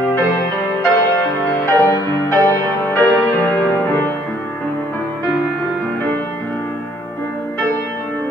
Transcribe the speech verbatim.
(no speech)